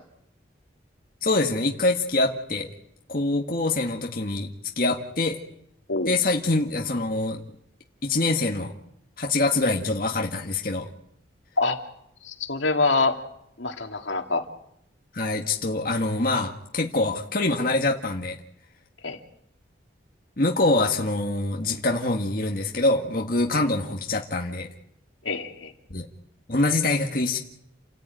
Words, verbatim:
そうですね。一回付き合って、高校生の時に付き合って、で、おう。最近、その、一年生のはちがつぐらいにちょうど別れたんですけど、あ、それは、またなかなか。はい、ちょっと、あの、まあ、結構距離も離れちゃったんで、え、向こうはその、実家の方にいるんですけど、僕、関東の方来ちゃったんで、ええ、で同じ大学一緒